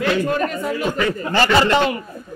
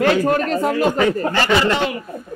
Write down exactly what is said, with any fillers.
छोड़ के सब लोग करते। मैं करता हूँ।